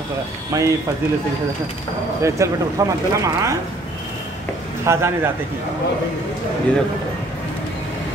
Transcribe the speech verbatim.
मैं फजील से चल बेटा उठा मत ना माँ खा जाने जाते हैं ये देखो